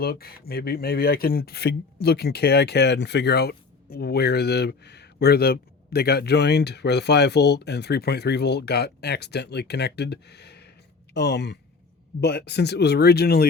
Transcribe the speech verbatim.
look. Maybe maybe I can fig look in K I C A D and figure out where the where the they got joined, where the five volt and three point three volt got accidentally connected. Um, but since it was originally